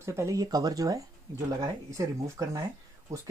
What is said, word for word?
सबसे पहले ये कवर जो है जो लगा है इसे रिमूव करना है। उसके